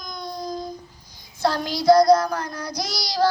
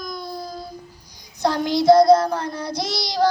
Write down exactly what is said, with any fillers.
సమిధగ మన జీవ